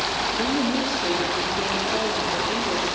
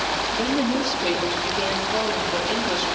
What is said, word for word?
In the newspapers began quoting the English